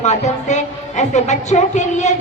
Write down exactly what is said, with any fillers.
माध्यम से ऐसे बच्चों के लिए